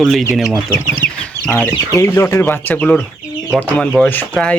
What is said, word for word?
চল্লিশ দিনের মতো। আর এই লটের বাচ্চাগুলোর বর্তমান বয়স প্রায়